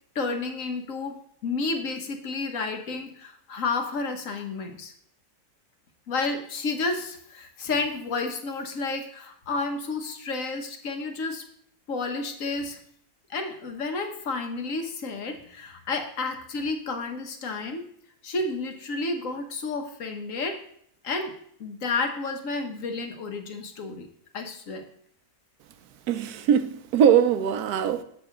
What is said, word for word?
turning into me basically writing half her assignments. While she just sent voice notes like, I'm so stressed, can you just polish this? And when I finally said, I actually can't this time, she literally got so offended. And that was my villain origin story, I swear. Oh, wow.